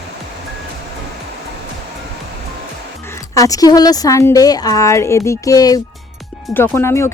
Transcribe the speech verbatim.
আজকে হলো সানডে আর এদিকে যখন আমি